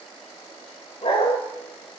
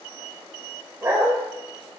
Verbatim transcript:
(no speech)